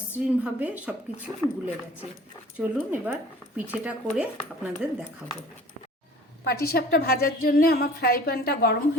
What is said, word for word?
মসৃণভাবে সব কিছু গুলে গেছে। চলুন এবার পিঠেটা করে আপনাদের দেখাবো। পাটিসাপটা ভাজার জন্য আমার ফ্রাই প্যানটা গরম